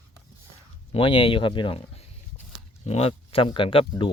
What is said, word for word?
หัวใหญ่อยู่ครับพี่น้องหัวจำกันกับดู